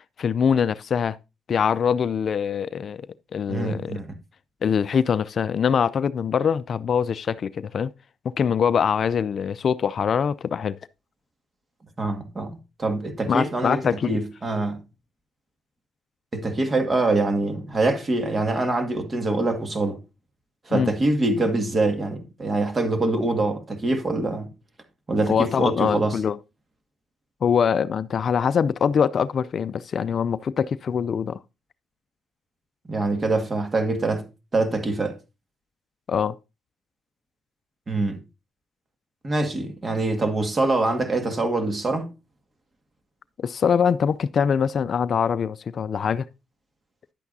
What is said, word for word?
في المونة نفسها بيعرضوا ال ال امم الحيطة نفسها. انما اعتقد من بره انت هتبوظ الشكل كده، فاهم؟ ممكن من جوه بقى عوازل صوت وحرارة بتبقى حلو. فاهم فاهم. طب التكييف، مع لو انا مع جبت التأكيد. تكييف آه التكييف هيبقى يعني هيكفي؟ يعني انا عندي اوضتين زي ما بقول لك وصالة، مم. فالتكييف بيتجاب ازاي يعني؟ يعني يحتاج لكل أوضة تكييف، ولا ولا هو تكييف في طبعا أوضتي اه وخلاص؟ كله. هو ما انت على حسب بتقضي وقت اكبر فين، بس يعني هو المفروض تكييف في كل اوضه. يعني كده فهحتاج أجيب تلات تلات تكييفات. اه. امم ماشي يعني. طب والصالة، عندك أي تصور للصالة؟ الصلاة بقى انت ممكن تعمل مثلا قعدة عربي بسيطة ولا حاجة.